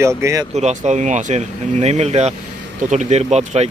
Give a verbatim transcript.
आगे है तो रास्ता भी वहाँ से नहीं मिल रहा, तो थोड़ी देर बाद ट्राई